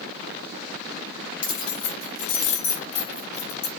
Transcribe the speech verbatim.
(no speech)